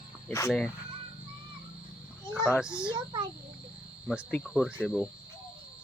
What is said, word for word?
એટલે ખાસ મસ્તીખોર છે બહુ.